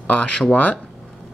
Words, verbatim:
Oshawott